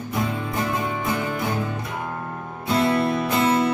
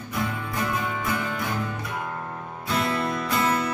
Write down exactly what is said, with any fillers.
(no speech)